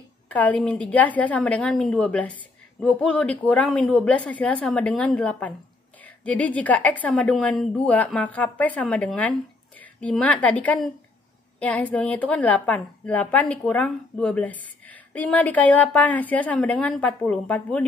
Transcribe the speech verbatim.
kali min tiga hasilnya sama dengan min dua belas. dua puluh dikurang min dua belas hasilnya sama dengan delapan. Jadi jika X sama dengan dua, maka P sama dengan lima. Tadi kan yang S dua-nya itu kan delapan. delapan dikurang dua belas. lima dikali delapan hasilnya sama dengan empat puluh. empat puluh